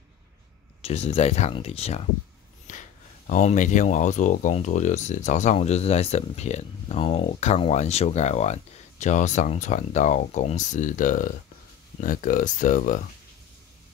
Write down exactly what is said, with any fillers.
就是在太阳底下。然后每天我要做的工作就是早上我就是在审片，然后看完修改完就要上传到公司的那个 server。